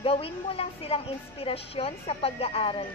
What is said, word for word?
Gawin mo lang silang inspirasyon sa pag-aaral